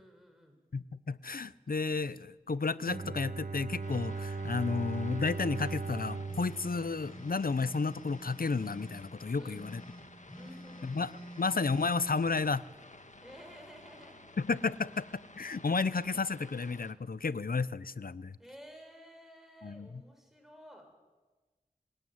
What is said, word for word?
で、こうブラックジャックとかやってて結構、あの、大胆にかけてたら、こいつ、なんでお前そんなところかけるんだみたいなことをよく言われて、ま、まさにお前は侍だ。お前にかけさせてくれみたいなことを結構言われてたりしてたんで。ええ、うん面白い。